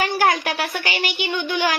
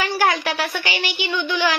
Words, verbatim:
पण घालतात, असं काही नाही की दुल्हन